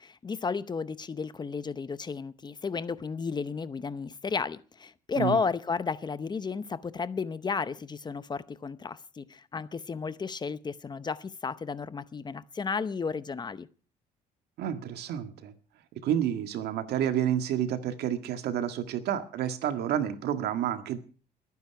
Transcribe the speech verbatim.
Di solito decide il collegio dei docenti, seguendo quindi le linee guida ministeriali. Però Mh. ricorda che la dirigenza potrebbe mediare se ci sono forti contrasti, anche se molte scelte sono già fissate da normative nazionali o regionali. Ah, interessante. E quindi se una materia viene inserita perché richiesta dalla società, resta allora nel programma anche